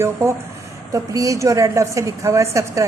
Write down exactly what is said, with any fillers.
video को, तो please जो रेड लव से लिखा हुआ है सब्सक्राइब